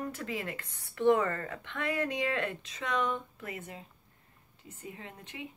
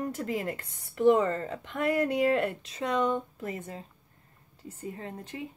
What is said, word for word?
To be an explorer, a pioneer, a trailblazer. Do you see her in the tree?